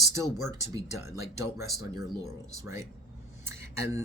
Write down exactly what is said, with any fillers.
still work to be done. Like, don't rest on your laurels, right? And